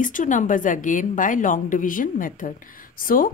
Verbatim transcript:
these two numbers again by long division method. So